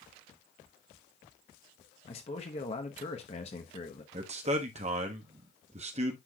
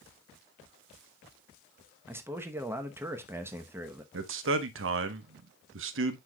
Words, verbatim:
I suppose you get a lot of tourists passing through. At study time, the student